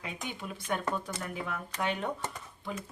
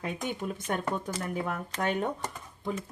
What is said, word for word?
అయితే ఈ పులుపు సరిపోతుందండి. వంకాయలో పులుపు